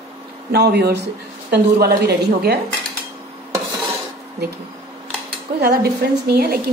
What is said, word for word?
ना व्यूअर्स तंदूर वाला भी रेडी हो गया है। देखिए कोई ज़्यादा डिफरेंस नहीं है, लेकिन